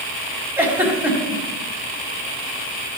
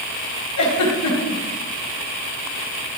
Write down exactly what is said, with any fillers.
(no speech)